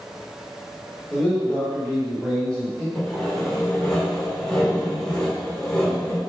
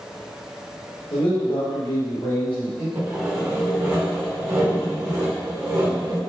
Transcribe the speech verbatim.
The loop of Doctor Beebe rings and tinkles.